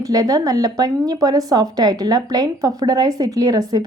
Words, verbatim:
ഇത് നല്ല പഞ്ഞി പോലെ സോഫ്റ്റ് ആയിട്ടുള്ള plain puffed rice idli recipe